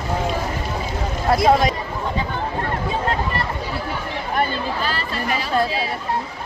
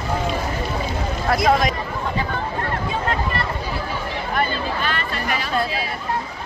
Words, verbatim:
Attends, on va... Ah, ça fait